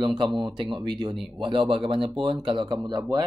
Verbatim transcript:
Belum kamu tengok video ni. Walau bagaimanapun, kalau kamu dah buat,